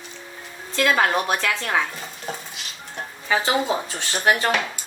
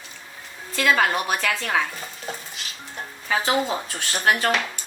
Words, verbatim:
记得把萝卜加进来，还要中火煮十分钟。